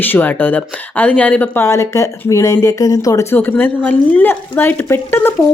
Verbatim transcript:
Issue ആട്ടോ ഇത്. അത് ഞാനിപ്പോൾ പാലൊക്കെ വീണതിൻ്റെയൊക്കെ ഞാൻ തുടച്ച് നോക്കിയപ്പോൾ നല്ലതായിട്ട് പെട്ടെന്ന് പോകും.